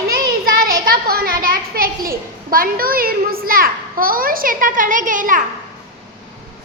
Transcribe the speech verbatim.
इजार एका कोनाड्यात फेकली. बंडू हिरमुसला होऊन शेताकडे गेला.